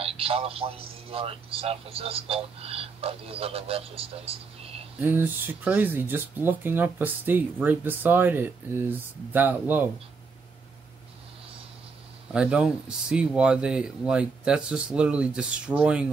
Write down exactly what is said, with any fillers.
Like California, New York, San Francisco, uh, these are the roughest states to be in. It's crazy. Just looking up a state right beside it is that low. I don't see why they, like, that's just literally destroying